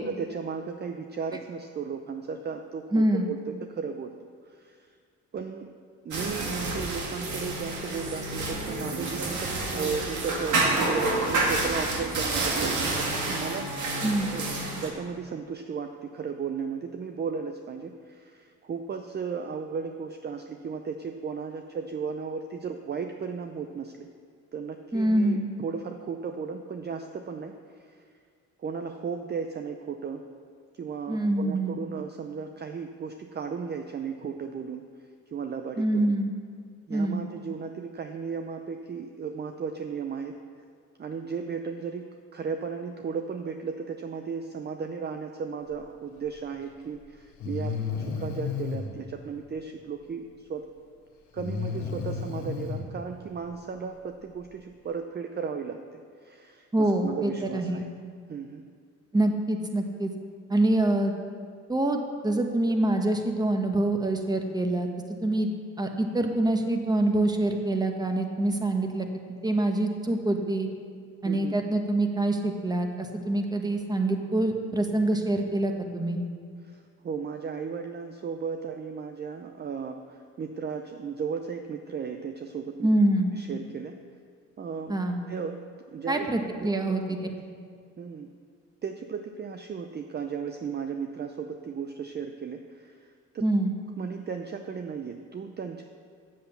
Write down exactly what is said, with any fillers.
तर त्याच्या मागं काही विचारच नसतो लोकांचा, का तो खोटं बोलतोय का खरं बोलतो. पण मी म्हणजे लोकांकडे जास्त बोलत असल्यापेक्षा माझं जीवन मला त्याच्यामध्ये संतुष्टी वाटते खरं बोलण्यामध्ये, तर मी बोलायलाच पाहिजे. खूपच अवघड गोष्ट असली किंवा त्याचे कोणाच्या जीवनावरती जर वाईट परिणाम होत नसले तर नक्की मी थोडंफार खोटं बोलन, पण जास्त पण नाही. कोणाला होप द्यायचा नाही खोटं, किंवा कोणाकडून समजा काही गोष्टी काढून घ्यायच्या नाही खोटं बोलून किंवा लबाडी करून. ह्या माझ्या जीवनातील काही नियमापैकी महत्वाचे नियम आहेत. आणि जे भेटेल जरी खऱ्यापणाने थोडं पण भेटलं तर त्याच्यामध्ये समाधानी राहण्याचा माझा उद्देश आहे, की मी या चुका ज्या केल्यात याच्यातनं मी ते शिकलो, की स्व कमीमध्ये स्वतः समाधानी राहा. कारण की माणसाला प्रत्येक गोष्टीची परतफेड करावी लागते, हो, असा माझा ते तर विश्वास आहे. आहे. हं, हं. नक्कीच, नक्कीच. आणि अ, तो जसं तुम्ही माझ्याशी तो अनुभव अ, शेअर केला, तसं तुम्ही अ, इतर कुणाशी तो अनुभव शेअर केला का? आणि तुम्ही सांगितलं की ते माझी चूक होती हं, आणि हं. त्यातनं तुम्ही काय शिकलात, असं तुम्ही कधी सांगित तो प्रसंग शेअर केला का तुम्ही? हो, माझ्या आई-वडिलांसोबत आणि माझ्या अ, मित्राच्या जवळचा एक मित्र आहे त्याच्यासोबत मी त्या गोष्टी हं. शेअर केल्या. अ, हां. ते काय ज्यावेळेस प्रतिक्रिया होती त्याची? हं. त्याची प्रतिक्रिया अशी होती का ज्यावेळेस मी माझ्या मित्रासोबत ती गोष्ट शेअर केली, तर हं. "चूक म्हणे त्यांच्याकडे नाहीये, तू त्यांच्या"